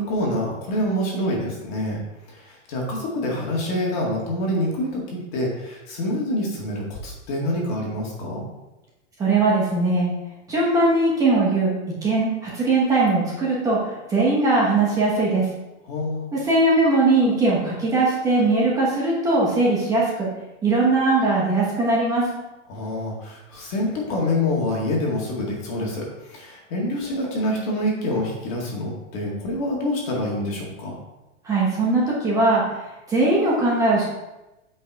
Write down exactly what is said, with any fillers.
コーナー、これ面白いですね。じゃあ家族で話し合いがまとまりにくい時って、スムーズに進めるコツって何かありますか？それはですね、順番に意見を言う意見発言タイムを作ると全員が話しやすいです。付は箋やメモに意見を書き出して見える化すると整理しやすく、いろんな案が出やすくなります。あ、ああ、付箋とかメモは家でもすぐできそうです。遠慮しがちな人の意見を引き出すのって、これはどうしたらいいんでしょうか？はい、そんな時は全員の考えを